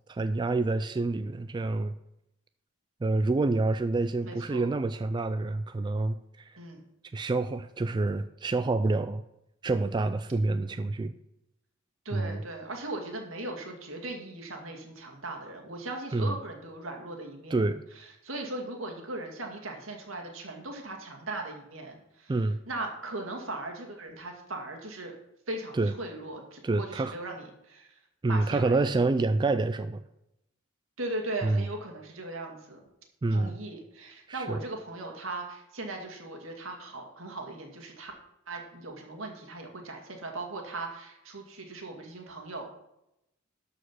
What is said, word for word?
它压抑在心里面，这样，呃，如果你要是内心不是一个没错，那么强大的人，可能嗯。就消化就是消化不了这么大的负面的情绪。嗯对对，而且我觉得没有说绝对意义上内心强大的人，我相信所有嗯，人都有软弱的一面。对，所以说，如果一个人向你展现出来的全都是他强大的一面，嗯那可能反而这个人他反而就是非常的对脆弱，只不对，过就是没他有让你马嗯他可能上想掩盖点什么。对对对，很有嗯可能是这个样子，同嗯，意。那我这是个朋友，他现在就是我觉得他好很好的一点就是他他有什么问题，他也会展现出来，包括他出去就是我们这群朋友。